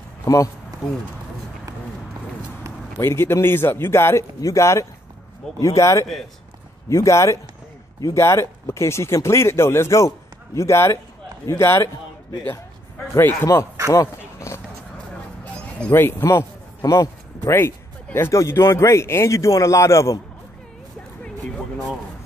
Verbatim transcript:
Come on. Boom, boom, boom. Way to get them knees up. You got it. You got it. You got it. You got it. You got it. But can she complete it though? Let's go. You got it. You got it. You got it. Great. Come on. Come on. Great. Come on. Come on. Great. Let's go. You're doing great. And you're doing a lot of them. Keep working on.